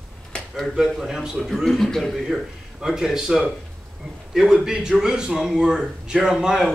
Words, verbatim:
There's Bethlehem, so Jerusalem's got to be here. Okay, so it would be Jerusalem where Jeremiah